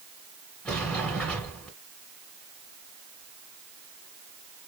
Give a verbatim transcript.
(no speech)